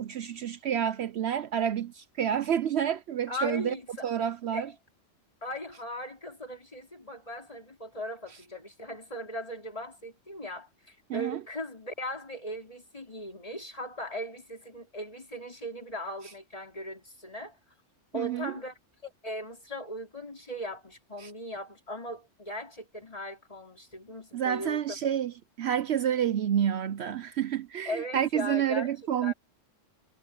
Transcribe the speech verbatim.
Uçuş uçuş kıyafetler, arabik kıyafetler ve çölde Ay, fotoğraflar. Ay harika, sana bir şey söyleyeyim. Bak ben sana bir fotoğraf atacağım. İşte hani sana biraz önce bahsettim ya. Hı hı. Kız beyaz bir elbise giymiş. Hatta elbisesinin elbisenin şeyini bile aldım, ekran görüntüsünü. Hı O hı. tam böyle e, Mısır'a uygun şey yapmış, kombin yapmış ama gerçekten harika olmuştu. Biliyor musun? Zaten Bayıldım. şey herkes öyle giyiniyor orada. Evet Herkesin ya, öyle bir gerçekten.